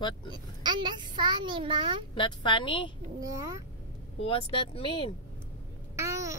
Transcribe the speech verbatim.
What? And that's funny, Mom. Not funny? Yeah. What's that mean? I